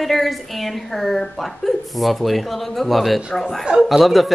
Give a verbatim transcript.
and her black boots. Lovely. Like a little go-go love it. Girl. I love the